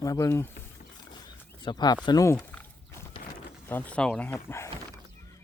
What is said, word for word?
มาเบิ่งสภาพสนูตอนเช้านะครับ